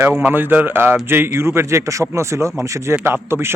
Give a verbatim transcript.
এবং মানুষদের যে ইউরোপের যে একটা স্বপ্ন ছিল, মানুষের যে একটা আত্মবিশ্বাস